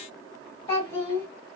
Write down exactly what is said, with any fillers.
Daddy.